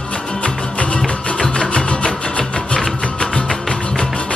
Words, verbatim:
(no speech)